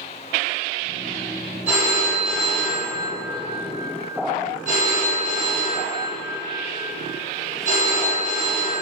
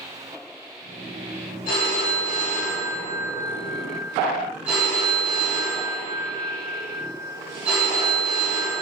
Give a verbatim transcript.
(no speech)